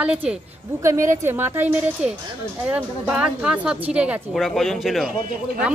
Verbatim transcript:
আলেছে, বুকে মেরেছে, মাথায় মেরেছে, একদম বাস ফাঁস সব ছিঁড়ে গেছে। ওরা কজন ছিল?